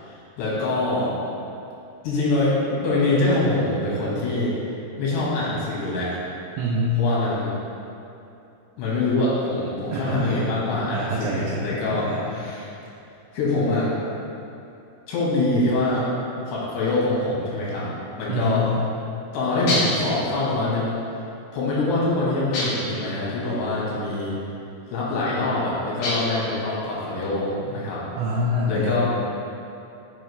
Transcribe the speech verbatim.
แล้วก็จริงๆโดยโดยเนเจอร์ของผมผมเป็นคนที่ไม่ชอบอ่านหนังสืออยู่แล้วอืมเพราะว่ามันมันไม่รู้อะผมผมชอบทำอย่างอื่นมากกว่าอ่านหนังสือเข้าใจเข้าใจแล้วก็คือผมอะโชคดีที่ว่าพอร์ตโฟลิโอของผมใช่ไหมครับมันก็อืมตอนที่ผมสอบเข้าตอนนั้นผมไม่รู้ว่าทุกวันนี้ยังมีอยู่ใช่ไหมฮะที่แบบว่าจะมีรับหลายรอบอะแล้วก็รอบแรกเป็นรอบพอร์ตโฟลิโอนะครับอ่าแล้วก็